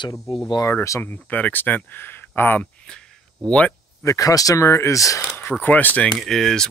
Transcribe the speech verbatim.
Minnesota Boulevard or something to that extent. Um, what the customer is requesting is